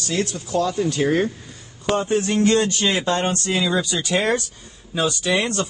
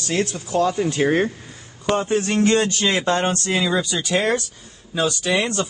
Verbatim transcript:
seats with cloth interior. Cloth is in good shape. I don't see any rips or tears. No stains. The